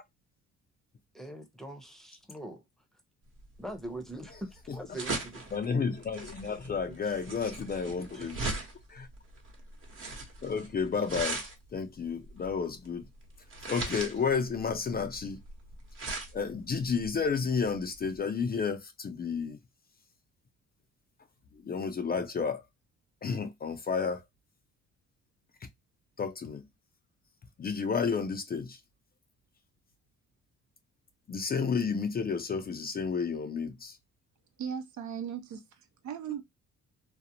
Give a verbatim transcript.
Uh, Jon Snow. That's the way to. That's the way to. My name is Frank Sinatra, guy. Go and sit down in one place. Okay, bye bye. Thank you. That was good. Okay, where's Imasinachi? Uh, Gigi, is there anything here on the stage? Are you here to be? You want me to light you up on fire? Talk to me. Gigi, why are you on this stage? The same way you muted yourself is the same way you unmute. Yes, I noticed. I haven't